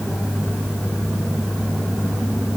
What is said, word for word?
(no speech)